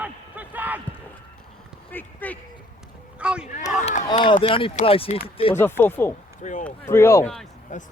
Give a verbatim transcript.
Oh, the only place he did was a four four. Three all. Three all.